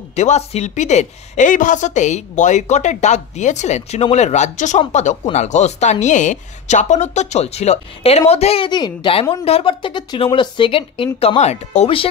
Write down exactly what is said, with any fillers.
দেওয়া শিল্পীদের এই ভাষাতেই বয়কটের ডাক দিয়েছিলেন তৃণমূলের রাজ্য সম্পাদক কুণাল ঘোষ। তা নিয়ে চাপানোত্তর চলছিল। এর মধ্যে এদিন ডায়মন্ড হারবার থেকে তৃণমূলের সেকেন্ড ইন কমান্ড অভিষেক